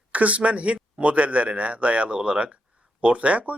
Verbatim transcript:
kısmen Hint modellerine dayalı olarak ortaya koydu.